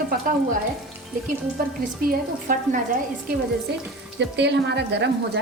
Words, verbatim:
तो पका हुआ है लेकिन ऊपर क्रिस्पी है तो फट ना जाए, इसके वजह से जब तेल हमारा गर्म हो जाए